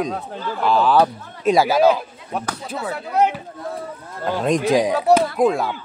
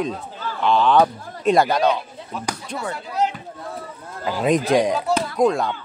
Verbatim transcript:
Ah, ilagado. Jubert. Reject. Kulap.